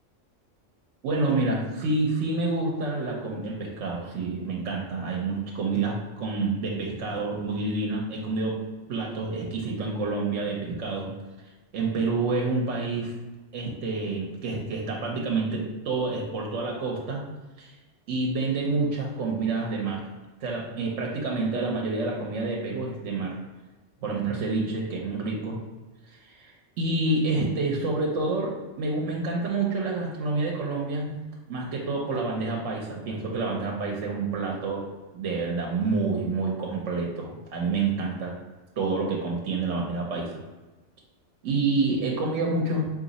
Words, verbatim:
Bueno, mira, sí, sí me gusta la, com- el pescado, sí, me encanta. Hay muchas comidas con, de pescado muy divinas. He comido platos exquisitos en Colombia de pescado. En Perú es un país este, que, que está prácticamente todo, es por toda la costa y venden muchas comidas de mar. O sea, la- eh, prácticamente la mayoría de la comida de Perú es de mar. Por ejemplo, el ceviche, que es muy rico. Y este, sobre todo, me, me encanta mucho la gastronomía de Colombia, más que todo por la bandeja paisa. Pienso que la bandeja paisa es un plato de verdad muy, muy completo. A mí me encanta todo lo que contiene la bandeja paisa. Y he comido mucho.